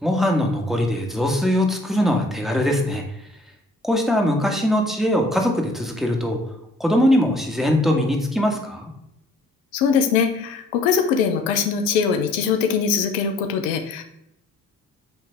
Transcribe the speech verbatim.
ご飯の残りで雑炊を作るのは手軽ですね。こうした昔の知恵を家族で続けると、子供にも自然と身につきますか？そうですね。ご家族で昔の知恵を日常的に続けることで、